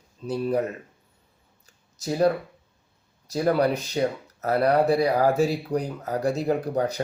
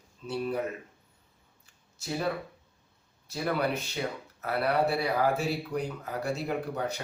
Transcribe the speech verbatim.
നിങ്ങൾ ചിലർ ചില മനുഷ്യർ അനാഥരെ ആദരിക്കുകയും അഗതികൾക്ക് ഭക്ഷണം